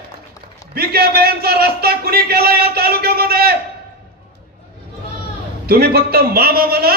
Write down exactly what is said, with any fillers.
बीकेबेनचा रस्ता कुणी केला या तालुक्यामध्ये? तुम्ही फक्त मामा म्हणा,